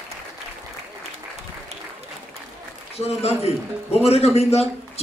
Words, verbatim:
Schönen Dank. Wo wir rekomendar